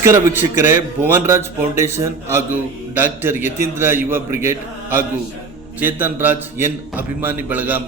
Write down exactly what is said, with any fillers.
ನಮಸ್ಕಾರ ವೀಕ್ಷಕರೇ, ಭುವನ್ ರಾಜ್ ಫೌಂಡೇಶನ್ ಹಾಗೂ ಡಾಕ್ಟರ್ ಯತೀಂದ್ರ ಯುವ ಬ್ರಿಗೇಡ್ ಹಾಗೂ ಚೇತನ್ ರಾಜ್ ಎನ್ ಅಭಿಮಾನಿ ಬಳಗ